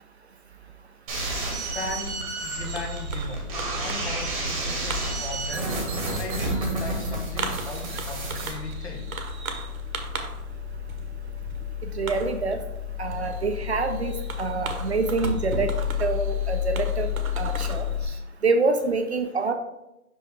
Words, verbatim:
Fan Jumanji one. Unlike pieces of them, they look like something out of a fairy tale. It really does. Uh, they have this uh, amazing gelato, uh, gelato uh, shop. They was making art